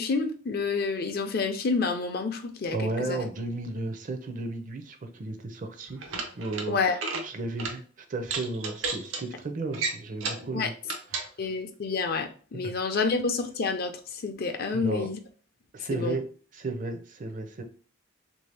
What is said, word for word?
film, le... ils ont fait un film à un moment, je crois qu'il y a Ouais, quelques en années. deux mille sept ou deux mille huit, je crois qu'il était sorti. Euh, Ouais, je l'avais vu, tout à fait. Ouais, ouais. C'était c'était très bien aussi, j'avais beaucoup aimé. ouais, c'était c'était bien, ouais. Mais ils n'ont jamais ressorti un autre. C'était un, mais Non, ils- c'est c'est bon. vrai, c'est vrai, c'est vrai, c'est